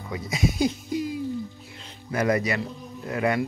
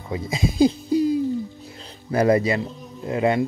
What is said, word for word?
hogy ne legyen rend.